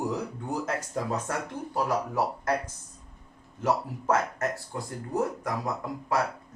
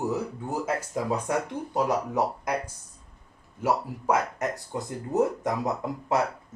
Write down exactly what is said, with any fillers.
dua X tambah satu tolak log X. Log empat X kuasa dua tambah empat